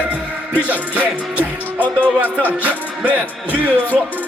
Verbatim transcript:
闭上眼 On the right side, man, you